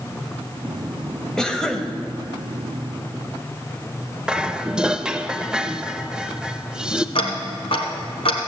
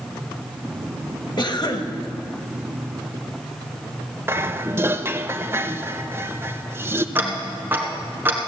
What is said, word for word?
(no speech)